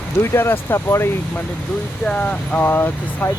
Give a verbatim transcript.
দুইটা রাস্তা পরেই, মানে দুইটা সাইড